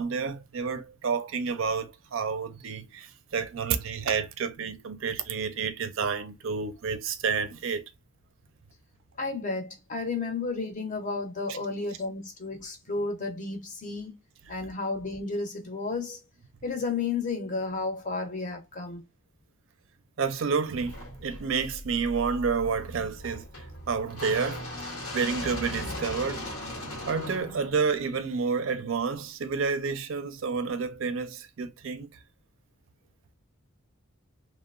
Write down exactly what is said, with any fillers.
there. They were talking about how the technology had to be completely redesigned to withstand it. I bet. I remember reading about the early attempts to explore the deep sea and how dangerous it was. It is amazing uh, how far we have come. Absolutely. It makes me wonder what else is out there waiting to be discovered. Are there other, even more advanced civilizations on other planets, you think?